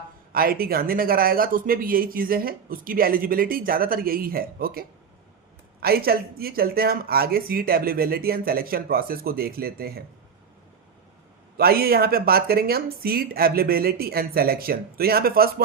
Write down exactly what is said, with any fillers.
IIT Gandhinagar आएगा तो उसमें भी यही चीज़ें हैं, उसकी भी एलिजिबिलिटी ज़्यादातर यही है। ओके, आइए चलते चलते हैं हम आगे seat availability and selection process को देख लेते हैं। तो आइए यहाँ पे बात करेंगे हम सीट अवेलेबिलिटी एंड सिलेक्शन। तो यहाँ पे फर्स्ट